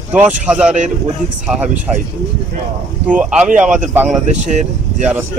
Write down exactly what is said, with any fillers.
দশ হাজারের অধিক সাহাবী শাহিদ। তো আমি আমাদের বাংলাদেশের জিয়ারত